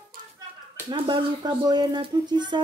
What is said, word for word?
na baluka boye na tutisa